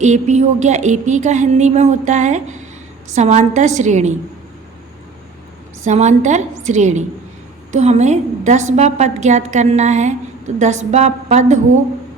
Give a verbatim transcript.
AP हो गया, AP का हिंदी में होता है समांतर श्रेणी, समांतर श्रेणी। तो हमें दसवां पद ज्ञात करना है, तो दसवां पद हो